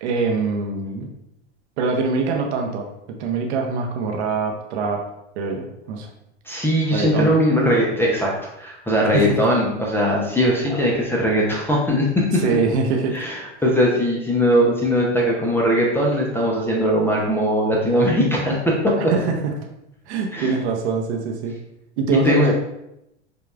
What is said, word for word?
Em, pero Latinoamérica no tanto. Latinoamérica es más como rap, trap, creo yo, no sé. Sí, yo siento lo Reggaetón. mismo, regga- exacto. O sea, reggaetón, o sea, sí o sí tiene que ser reggaetón. Sí. O sea, si, si no, si no destaca como reggaetón, estamos haciéndolo mal como latinoamericano. Tienes razón, sí, sí, sí. ¿Y te ¿Y gusta te, escuchar?